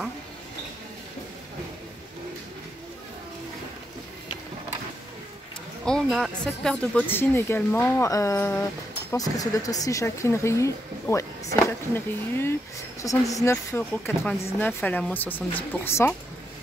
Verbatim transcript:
On a cette paire de bottines également. Euh, je pense que ça doit être aussi Jacqueline Riu. Ouais, c'est Jacqueline Riu. soixante-dix-neuf euros quatre-vingt-dix-neuf, elle a moins soixante-dix pour cent.